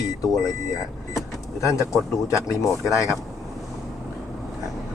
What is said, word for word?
สี่ตัวเลยทีเดียวหรือท่านจะกดดูจากรีโมทก็ได้ครับ